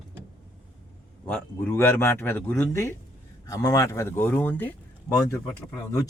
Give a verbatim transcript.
గురువుగారి మాట మీద గురి ఉంది, అమ్మ మాట మీద గౌరవం ఉంది, భగవంతుడి పట్ల నువ్వు